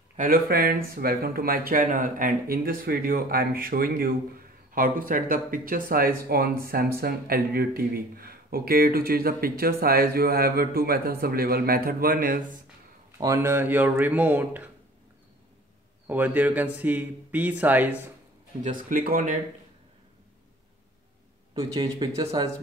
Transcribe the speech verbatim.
Hello friends, welcome to my channel, and in this video I am showing you how to set the picture size on Samsung L E D T V. Okay, to change the picture size you have uh, two methods available. Method one is on uh, your remote. Over there you can see P size. Just click on it to change picture size.